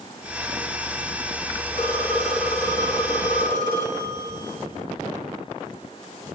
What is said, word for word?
(no speech)